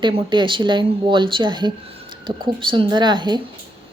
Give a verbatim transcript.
मोठे मोठी अशी लाईन वॉलची आहे. तर खूप सुंदर आहे.